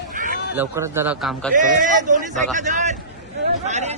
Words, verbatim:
लवकरच जरा कामकाज करू बघा.